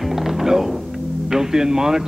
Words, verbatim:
No. Built-in monitor?